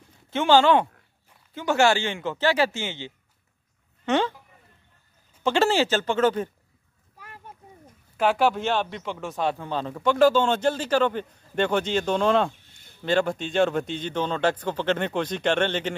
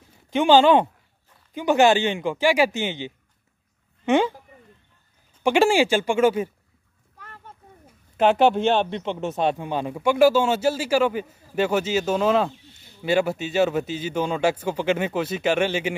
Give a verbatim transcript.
क्यों मानो, क्यों भगा रही हो इनको, क्या कहती हैं ये? हम्म पकड़नी है, चल पकड़ो फिर। काका भैया आप भी पकड़ो, साथ में मानो के पकड़ो दोनों, जल्दी करो फिर। देखो जी ये दोनों ना, मेरा भतीजा और भतीजी दोनों डक्स को पकड़ने की कोशिश कर रहे हैं, लेकिन